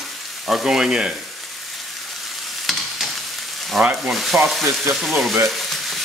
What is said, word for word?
are going in. All right, we're going to toss this just a little bit.